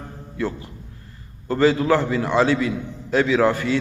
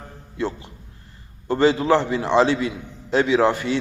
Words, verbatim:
yok. Ubeydullah bin Ali bin Ebi Rafi'nin